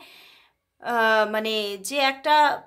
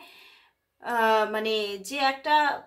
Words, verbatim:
মানে যে একটা